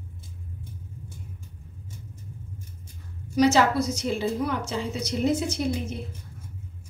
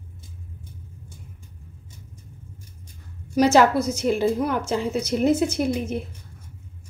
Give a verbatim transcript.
मैं चाकू से छील रही हूँ, आप चाहें तो छीलनी से छील लीजिए।